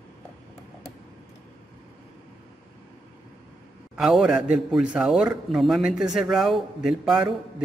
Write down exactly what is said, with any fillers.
Ahora, del pulsador normalmente cerrado del paro,